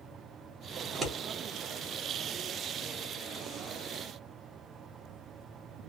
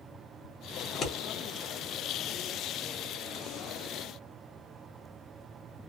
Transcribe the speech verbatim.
(no speech)